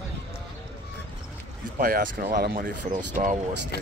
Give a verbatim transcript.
He's probably asking a lot of money for those Star Wars things.